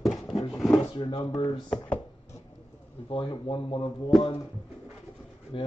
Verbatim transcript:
Here's the rest of your numbers. We've only hit one one of one.